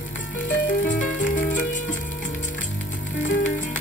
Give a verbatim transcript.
(no speech)